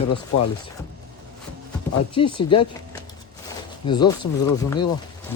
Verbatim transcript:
розпались. А ті сидять не зовсім зрозуміло